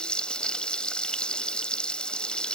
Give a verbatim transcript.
(no speech)